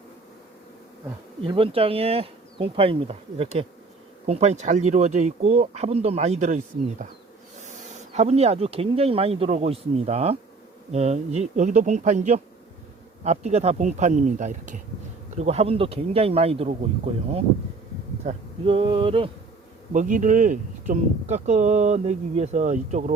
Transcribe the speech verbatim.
일본 장의 봉판입니다. 이렇게 봉판이 잘 이루어져 있고 화분도 많이 들어 있습니다. 화분이 아주 굉장히 많이 들어오고 있습니다. 예, 여기도 봉판이죠. 앞뒤가 다 봉판입니다. 이렇게. 그리고 화분도 굉장히 많이 들어오고 있고요. 자, 이거를 먹이를 좀 깎아내기 위해서 이쪽으로